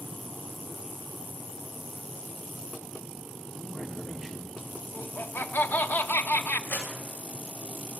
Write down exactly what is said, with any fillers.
More information.